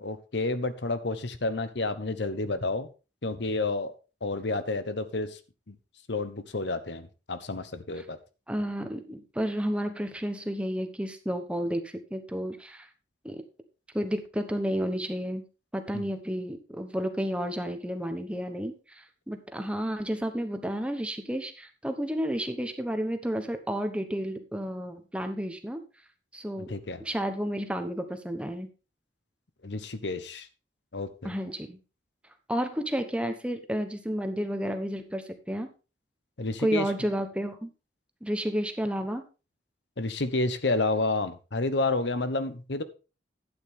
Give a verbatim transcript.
Okay, but थोड़ा कोशिश करना कि आप मुझे जल्दी बताओ, क्योंकि अ, और भी आते रहते तो फिर स्लॉट बुक्स हो जाते हैं, आप समझ सकते हो ये बात। अ, पर हमारा प्रेफ़रेंस तो यही है कि स्नोफॉल देख सकें, तो इ कोई दिक्कत तो नहीं होनी चाहिए। पता नहीं अभी वो लोग कहीं और जाने के लिए मानेंगे या नहीं। बट हाँ, जैसा आपने बताया ना ऋषिकेश, तो आप मुझे ना ऋषिकेश के बारे में थोड़ा-सा और डिटेल्ड अ, प्लान भेजना, सो ठीक है। शायद वो मेरी फैमिली को पसंद आए। ऋषिकेश। ओके। हाँ जी। और कुछ है क्या ऐसे अ, जैसे मंदिर वगैरह विज़िट कर सकते हैं? कोई ऋषिकेश। और जगह पे हो, ऋषिकेश के अलावा? ऋषिकेश के अलावा हरिद्वार हो गया, मतलब ये तो